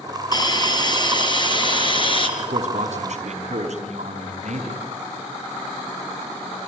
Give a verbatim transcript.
Of course, boxing should be encouraged in the online media.